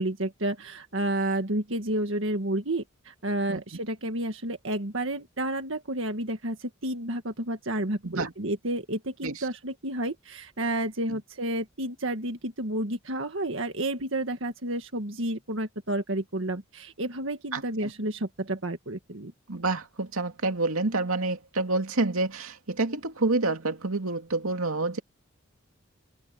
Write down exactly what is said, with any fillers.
বলি যে একটা আ দুই কেজি ওজনের মুরগি। আ হু, হু। সেটাকে আমি আসলে একবারে না রান্না করে আমি দেখা যাচ্ছে তিন ভাগ অথবা চার ভাগ করে বাহ! ফেলি। এতে এতে কিন্তু বেশ। আসলে কি হয়? অ্যা যে হুম। হচ্ছে তিন চার দিন কিন্তু মুরগি খাওয়া হয়। আর এর ভিতরে দেখা যাচ্ছে যে সবজির কোনো একটা তরকারি করলাম। এভাবেই কিন্তু আমি আচ্ছা। আসলে সপ্তাহটা পার করে ফেলি। বাহ! খুব চমৎকার বললেন। তার মানে একটা বলছেন যে এটা কিন্তু খুবই দরকার, খুবই গুরুত্বপূর্ণ যে